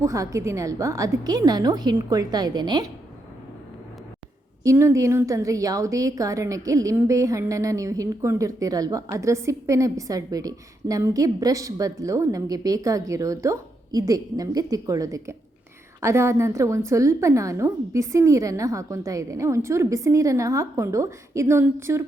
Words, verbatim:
ಉಪ್ಪು ಹಾಕಿದ್ದೀನಿ ಅಲ್ವಾ, ಅದಕ್ಕೆ ನಾನು ಹಿಂಡ್ಕೊಳ್ತಾ ಇದ್ದೇನೆ. ಇನ್ನೊಂದು ಏನು ಅಂತಂದರೆ, ಯಾವುದೇ ಕಾರಣಕ್ಕೆ ಲಿಂಬೆ ಹಣ್ಣನ್ನು ನೀವು ಹಿಂಡ್ಕೊಂಡಿರ್ತೀರಲ್ವ ಅದರ ಸಿಪ್ಪೆನ ಬಿಸಾಡಬೇಡಿ. ನಮಗೆ ಬ್ರಷ್ ಬದಲು ನಮಗೆ ಬೇಕಾಗಿರೋದು ಇದೆ ನಮಗೆ ತಿಕ್ಕೊಳ್ಳೋದಕ್ಕೆ. ಅದಾದ ನಂತರ ಒಂದು ಸ್ವಲ್ಪ ನಾನು ಬಿಸಿ ನೀರನ್ನು ಹಾಕ್ಕೊತಾ ಇದ್ದೇನೆ. ಒಂಚೂರು ಬಿಸಿ ನೀರನ್ನು ಹಾಕ್ಕೊಂಡು ಇದನ್ನೊಂಚೂರು